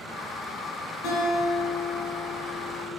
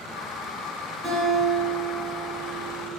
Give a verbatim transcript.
(no speech)